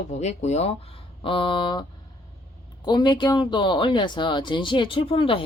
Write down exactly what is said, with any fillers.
보겠고요. 어, 꽃매경도 올려서 전시회 출품도